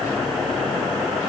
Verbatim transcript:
(no speech)